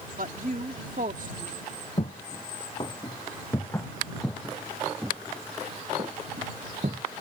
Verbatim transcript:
But you forced me.